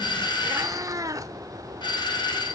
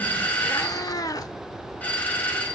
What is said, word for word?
(no speech)